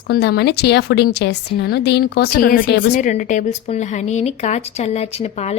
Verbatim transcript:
కుందామని chia pudding చేస్తున్నాను. దీనికోసం రెండు టేబుల్ రెండు టేబుల్ స్పూన్ల హనీని కాచి చల్లార్చిన పాల